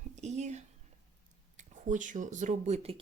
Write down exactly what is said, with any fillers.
І хочу зробити